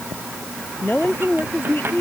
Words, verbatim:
No one can work as neatly